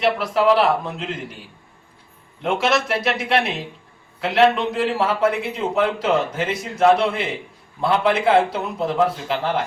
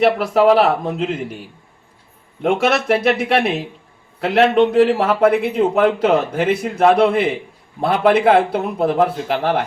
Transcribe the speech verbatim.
त्या प्रस्तावाला मंजुरी दिली। लवकरच त्यांच्या ठिकाणी कल्याण डोंबिवली महापालिकेचे उपायुक्त धैर्यशील जाधव हे महापालिका आयुक्त म्हणून पदभार स्वीकारणार आहेत।